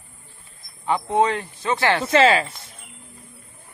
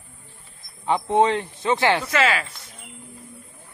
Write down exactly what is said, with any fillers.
Apuy, sukses! Sukses!